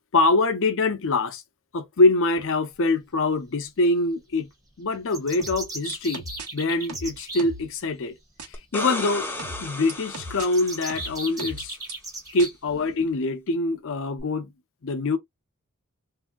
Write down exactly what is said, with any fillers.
Power didn't last. A queen might have felt proud displaying it, but the weight of history behind it still excited. Even though British crown that owned its keep avoiding letting uh, go the new.